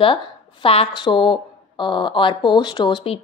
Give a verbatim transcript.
facts or uh, or posts or